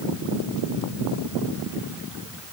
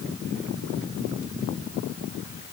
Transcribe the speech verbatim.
(no speech)